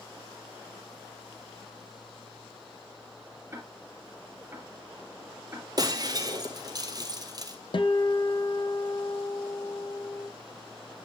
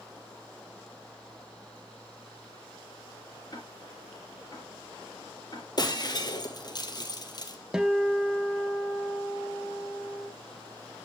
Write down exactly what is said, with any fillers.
(no speech)